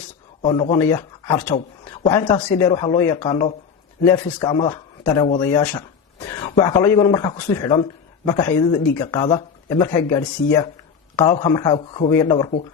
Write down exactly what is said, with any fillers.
oo noqonaya carjaw waxa intaas si dheer waxa loo yaqaano neerfiska ama dareen wadayaasha waxa kale iyaguna marka ku soo xidhan marka xididada dhiigga qaada ee marka gaarsiiya qaabka marka koobay dhabarku